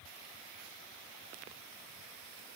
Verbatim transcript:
(no speech)